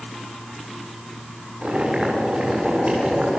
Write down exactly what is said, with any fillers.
(no speech)